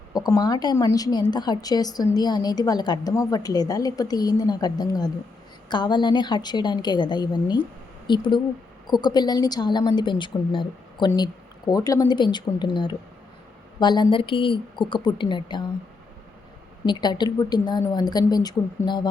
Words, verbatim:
ఒక మాట మనిషిని ఎంత హర్ట్ చేస్తుంది అనేది వాళ్ళకి అర్థం అవ్వట్లేదా, లేకపోతే ఏంది నాకు అర్థం కాదు. కావాలనే హర్ట్ చేయడానికే కదా ఇవన్నీ. ఇప్పుడు కుక్క పిల్లల్ని చాలామంది పెంచుకుంటున్నారు, కొన్ని కోట్ల మంది పెంచుకుంటున్నారు. వాళ్ళందరికీ కుక్క పుట్టినట్ట? నీకు టర్టిల్ పుట్టిందా, నువ్వు అందుకని పెంచుకుంటున్నావా